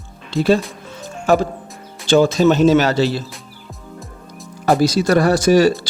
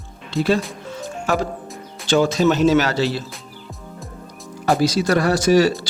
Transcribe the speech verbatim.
ठीक है। अब चौथे महीने में आ जाइए। अब इसी तरह से